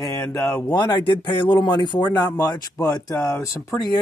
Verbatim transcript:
And uh, one I did pay a little money for, not much, but uh, some pretty